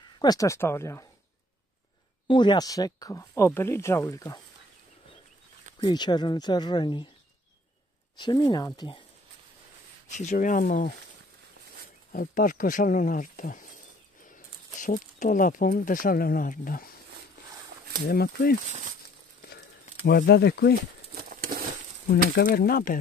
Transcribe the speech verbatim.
Questa è storia. Muri a secco, opera idraulica. Qui c'erano i terreni seminati. Ci troviamo al Parco San Leonardo, sotto la Ponte San Leonardo. Vediamo qui. Guardate qui. Una caverna aperta.